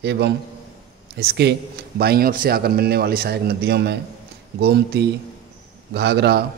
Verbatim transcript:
एवं इसके बाईं ओर से आकर मिलने वाली सहायक नदियों में गोमती, घाघरा,